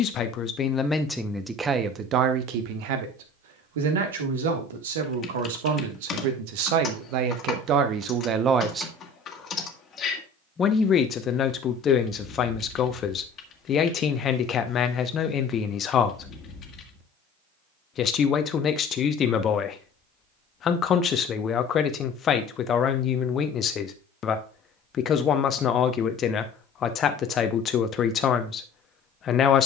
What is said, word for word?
The newspaper has been lamenting the decay of the diary-keeping habit, with the natural result that several correspondents have written to say that they have kept diaries all their lives. When he reads of the notable doings of famous golfers, the eighteen handicapped man has no envy in his heart. Just you wait till next Tuesday, my boy. Unconsciously we are crediting fate with our own human weaknesses. Because one must not argue at dinner, I tapped the table two or three times, and now I